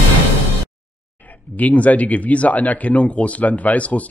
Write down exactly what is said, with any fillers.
Gegenseitige Visa-Anerkennung Russland-Weißrussland.